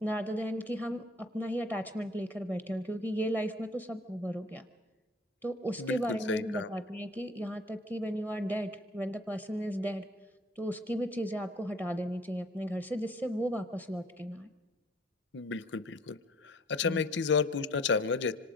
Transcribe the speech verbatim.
Rather than कि हम अपना ही अटैचमेंट लेकर बैठे हों, क्योंकि ये लाइफ में तो सब ओवर हो गया। तो उसके बिल्कुल बारे में सही भी कहा। बताती हैं कि यहाँ तक कि when you are dead, when the person is dead, तो उसकी भी चीज़ें आपको हटा देनी चाहिए अपने घर से, जिससे वो वापस लौट के ना आए। बिल्कुल, बिल्कुल। अच्छा, मैं हुँ। एक चीज़ और पूछना चाहूँगा जै